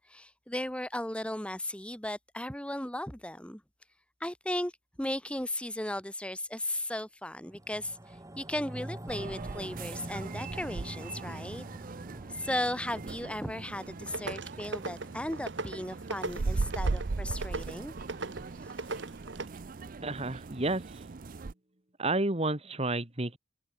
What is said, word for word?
They were a little messy, but everyone loved them. I think making seasonal desserts is so fun because you can really play with flavors and decorations, right? So, have you ever had a dessert fail that end up being a funny instead of frustrating? Uh-huh. Yes, I once tried making